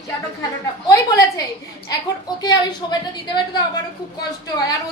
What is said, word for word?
জানো খেলাটা ওই বলেছে এখন ওকে আমি সময়টা দিতে পারি তো আমারও খুব কষ্ট হয় আর